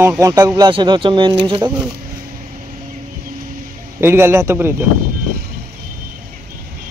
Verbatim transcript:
कंटाक glass धरच main जिनटा ये गाली हाथ पूरे दियो।